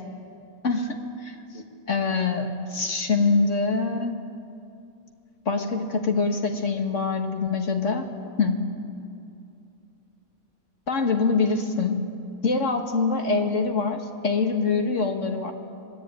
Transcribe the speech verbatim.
Evet, şimdi başka bir kategori seçeyim bari bilmecede. Hı. Bence bunu bilirsin. Yer altında evleri var, eğri büğrü yolları var.